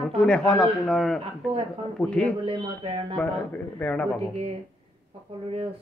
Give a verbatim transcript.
নতুন এখন আপোনাৰ পুথি প্ৰেৰণা পাওঁ। সকলোৰে